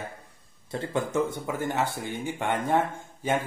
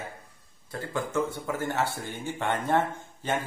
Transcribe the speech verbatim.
Jadi bentuk seperti ini asli, ini bahannya yang